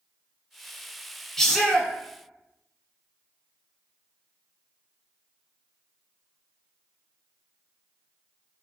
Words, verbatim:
Shit!